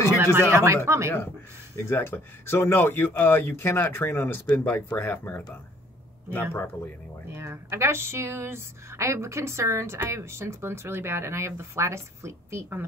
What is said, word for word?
all that money on my that, plumbing. Yeah, exactly. So no, you uh, you cannot train on a spin bike for a half marathon. Yeah. Not properly, anyway. Yeah. I've got shoes. I'm concerned. I have shin splints really bad, and I have the flattest feet on the